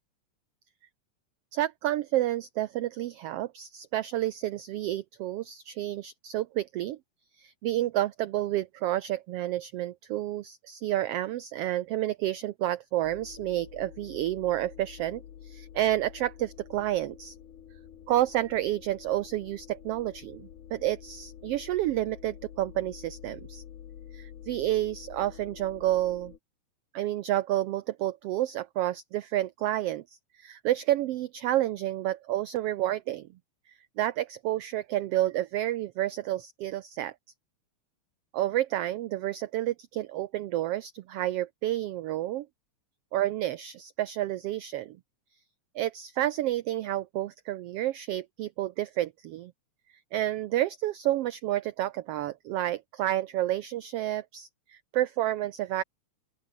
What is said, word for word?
Tech confidence definitely helps, especially since V A tools change so quickly. Being comfortable with project management tools, C R Ms, and communication platforms make a V A more efficient and attractive to clients. Call center agents also use technology, but it's usually limited to company systems. V As often juggle, I mean, juggle multiple tools across different clients, which can be challenging but also rewarding. That exposure can build a very versatile skill set. Over time, the versatility can open doors to higher paying role or niche specialization. It's fascinating how both careers shape people differently. And there's still so much more to talk about, like client relationships, performance evaluation,